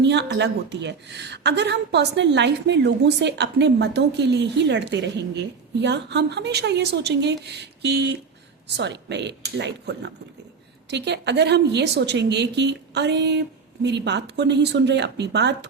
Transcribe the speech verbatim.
दुनिया अलग होती है। अगर हम पर्सनल लाइफ में लोगों से अपने मतों के लिए ही लड़ते रहेंगे या हम हमेशा ये सोचेंगे कि सॉरी मैं ये लाइट खोलना भूल गई, ठीक है, अगर हम ये सोचेंगे कि अरे मेरी बात को नहीं सुन रहे, अपनी बात